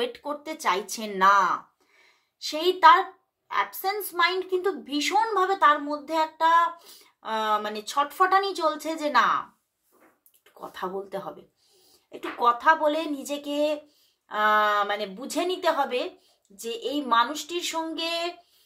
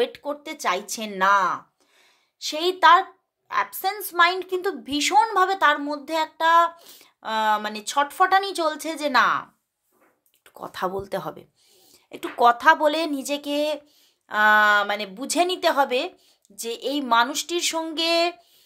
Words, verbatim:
wait করতে চাইছে না, সেই তার অ্যাবসেন্স মাইন্ড কিন্তু ভীষণভাবে তার মধ্যে একটা মানে ছটফটানি চলছে যে না একটু কথা বলতে হবে, একটু কথা বলে নিজেকে মানে বুঝে নিতে হবে যে এই মানুষটির সঙ্গে